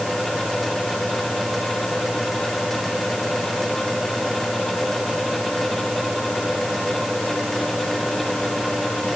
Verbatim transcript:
(no speech)